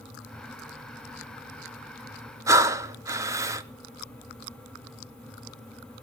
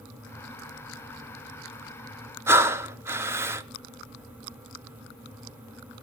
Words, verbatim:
(no speech)